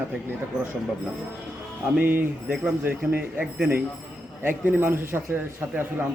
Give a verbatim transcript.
না থাকলে এটা করা সম্ভব না। আমি দেখলাম যে এখানে একদিনেই একদিনই মানুষের সাথে সাথে আসলে